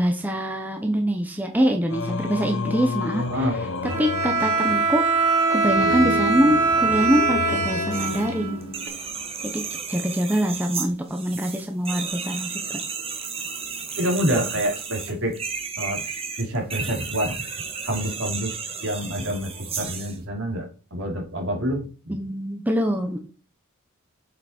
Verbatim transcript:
Bahasa Indonesia eh, Indonesia, berbahasa Inggris, maaf. Heeh. Tapi kata temenku kebanyakan di sana kuliahnya pakai bahasa Mandarin. Jadi jaga-jagalah sama untuk komunikasi sama warga sana juga. Ini kamu udah kayak spesifik uh, riset-riset buat kampus-kampus yang ada magisternya di sana nggak? Apa udah apa belum? Hmm, belum.